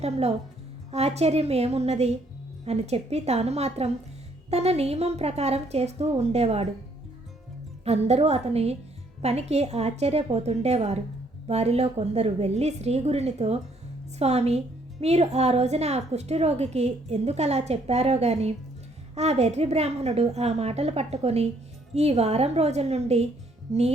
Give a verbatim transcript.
చెప్పటంలో ఆశ్చర్యం ఏమున్నది అని చెప్పి తాను మాత్రం తన నియమం ప్రకారం చేస్తూ ఉండేవాడు. అందరూ అతని పనికి ఆశ్చర్యపోతుండేవారు. వారిలో కొందరు వెళ్ళి శ్రీగురునితో, స్వామి, మీరు ఆ రోజున ఆ కుష్ఠరోగికి ఎందుకు అలా చెప్పారో గాని ఆ వెర్రి బ్రాహ్మణుడు ఆ మాటలు పట్టుకొని ఈ వారం రోజుల నుండి నీ